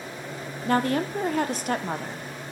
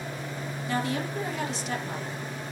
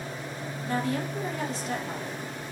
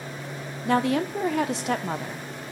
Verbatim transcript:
Now the emperor had a stepmother,